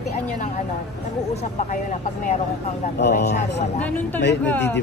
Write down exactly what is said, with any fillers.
Tian nyo ng ano, nag-uusap pa kayo na pag merong kang gagawin, uh, wala. Ganun talaga. May,